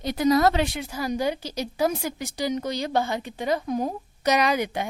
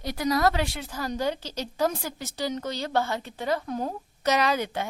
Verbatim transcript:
इतना प्रेशर था अंदर कि एकदम से पिस्टन को ये बाहर की तरफ मूव करा देता है।